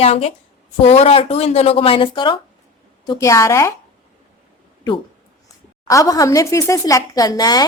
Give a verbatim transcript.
होंगे, फोर और टू, इन दोनों को माइनस करो तो क्या आ रहा है, टू। अब हमने फिर से सिलेक्ट करना है